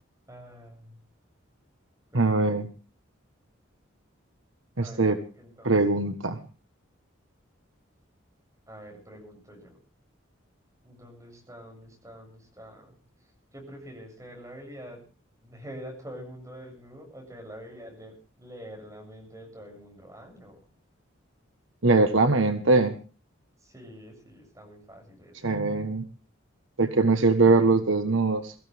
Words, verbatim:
Ah, A ver, a ver, este entonces, pregunta. a ver, pregunto yo. ¿Dónde está? ¿Dónde está? ¿Dónde está? ¿Qué prefieres? ¿Tener la habilidad de ver a todo el mundo desnudo o tener la habilidad de leer la mente de todo el mundo? Ah, no. Leer la mente. Sí, sí, está muy fácil Sí. esa. ¿De qué me sirve verlos desnudos?